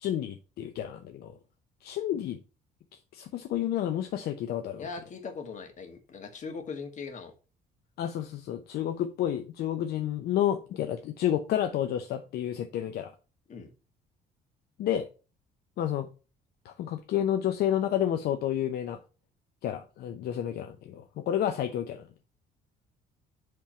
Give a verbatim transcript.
チュンリーっていうキャラなんだけど、チュンリー、そこそこ有名なのもしかしたら聞いたことある？いやー、聞いたことない。なんか中国人系なの？あ、そうそうそう、中国っぽい、中国人のキャラ、中国から登場したっていう設定のキャラ。うん。で、まあその、多分各系の女性の中でも相当有名なキャラ、女性のキャラなんだけど、これが最強キャラなんだ。